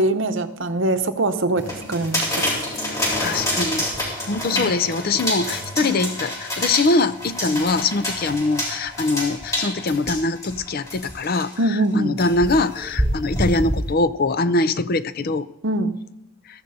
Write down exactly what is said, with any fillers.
イメージだったんで、そこはすごい助かりました。確かに本当そうですよ。私も一人で行った私は行ったのはその時はもうあのその時はもう旦那と付き合ってたから、うんうんうん、あの旦那があのイタリアのことをこう案内してくれたけど、うん、